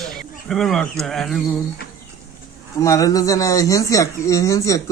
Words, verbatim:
Hemen bak be, elini vur. Kemarin lu sana hensi ak, hensi ak.